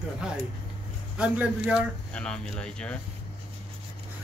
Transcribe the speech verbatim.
Good. Hi, I'm Glenn Villar. And I'm Elijah.